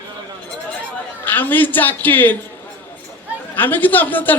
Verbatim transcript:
আমি জাকির, আমি কিন্তু আপনাদের